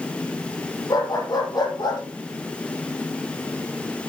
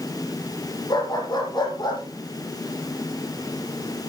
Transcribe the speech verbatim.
(no speech)